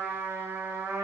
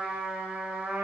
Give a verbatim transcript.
(no speech)